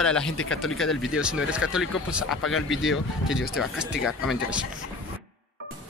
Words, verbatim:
Para la gente católica del video, si no eres católico, pues apaga el video, que Dios te va a castigar. No me interesa.